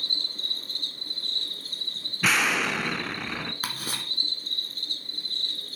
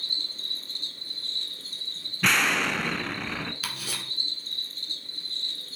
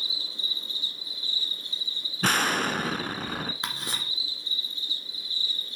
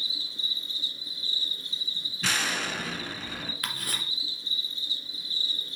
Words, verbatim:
(no speech)